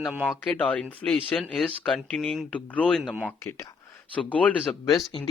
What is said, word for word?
in the market or inflation is continuing to grow in the market. So gold is the best indicator